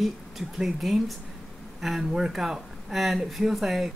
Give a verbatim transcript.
to play games and work out, and it feels like